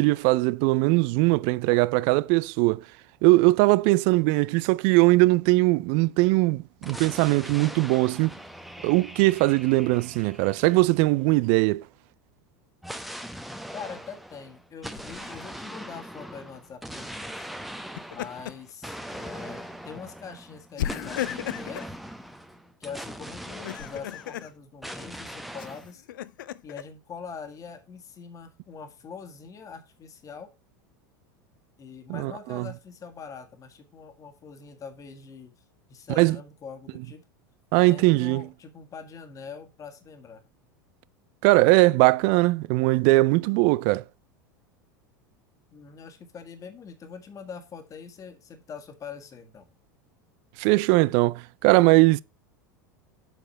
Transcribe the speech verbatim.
queria fazer pelo menos uma para entregar para cada pessoa. Eu, eu tava pensando bem aqui, só que eu ainda não tenho, eu não tenho um pensamento muito bom assim. O que fazer de lembrancinha, cara? Será que você tem alguma ideia? Cara, até tenho. Eu vi, eu vou te mandar a foto aí no WhatsApp depois. Mas é, tem umas caixinhas que a gente faz no P D F, que elas ficam muito bonitas, elas são cortadas no meio, coladas, e a gente colaria em cima uma florzinha artificial, e, mas não Ah, aquelas ah. artificial barata, mas tipo uma, uma florzinha talvez de, de Mas, cerâmico ou algo do tipo, ah, entendi. dentro, tipo um par de anel pra se lembrar. Cara, é bacana, é uma ideia muito boa, cara. Hum, eu acho que ficaria bem bonito. Eu vou te mandar a foto aí e você, você dá o seu parecer então. Fechou então. Cara, mas